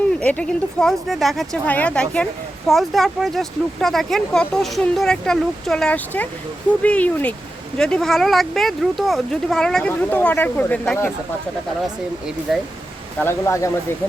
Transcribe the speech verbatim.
এটা কিন্তু ফলস দিয়ে দেখাচ্ছে ভাইয়া, দেখেন ফলস দেওয়ার পরে জাস্ট লুকটা দেখেন কত সুন্দর একটা লুক চলে আসছে, খুবই ইউনিক। যদি ভালো লাগবে দ্রুত যদি ভালো লাগে দ্রুত অর্ডার করবেন। দেখেন পাঁচ ছটা কালার আছে এই ডিজাইন, কালারগুলো আগে আমরা দেখেন